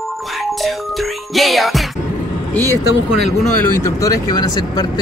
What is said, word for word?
Y estamos con algunos de los instructores que van a ser parte